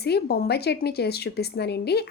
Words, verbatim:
బొంబాయి చట్నీ చేసి చూపిస్తున్నానండి.